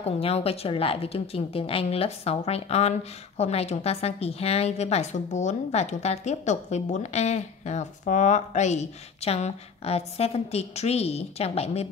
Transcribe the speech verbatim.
Cùng nhau quay trở lại với chương trình tiếng Anh lớp sáu Ride On. Hôm nay chúng ta sang kỳ hai với bài số bốn và chúng ta tiếp tục với bốn A, uh, four A, trang uh, seventy-three, trang bảy mươi